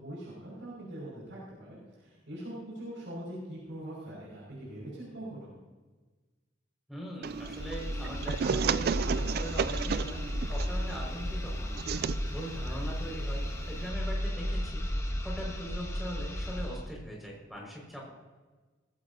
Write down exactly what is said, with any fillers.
পরিসংখ্যান নাপিতের মধ্যে থাকতে পারে। এসব অভিযোগ সমাজে কি প্রভাব ফেলে আপনি কি ভেবেছেন কখনো? হুম আসলে আমার দেখা অপরাধে আতঙ্কিত ভুল ধারণা তৈরি হয়। গ্রামের বাড়িতে দেখেছি হঠাৎ গুজব ছড়ালে সবাই অস্থির হয়ে যায়, মানসিক চাপ